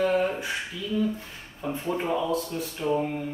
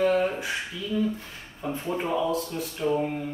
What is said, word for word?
gestiegen, von Fotoausrüstung,